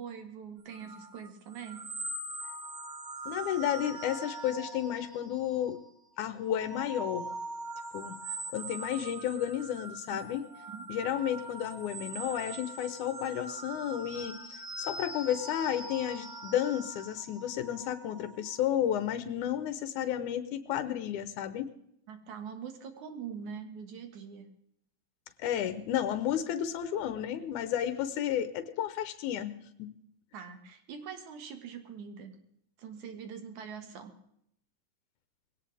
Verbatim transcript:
noivo, tem essas coisas também? Na verdade, essas coisas tem mais quando a rua é maior. Tipo, quando tem mais gente organizando, sabe? Geralmente, quando a rua é menor, aí a gente faz só o palhoção e só para conversar, e tem as danças, assim, você dançar com outra pessoa, mas não necessariamente quadrilha, sabe? Ah, tá, uma música comum, né, do dia a dia. É, não, a música é do São João, né? Mas aí você, é tipo uma festinha. Tá. E quais são os tipos de comida que são servidas no palhação?